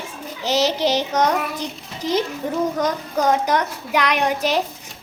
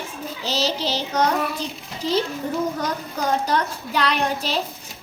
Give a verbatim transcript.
एक एक चित्ती रूह कत जायचे